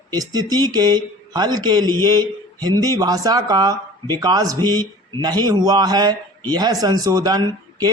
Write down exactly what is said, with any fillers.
स्थिति के हल के लिए हिंदी भाषा का विकास भी नहीं हुआ है। यह संशोधन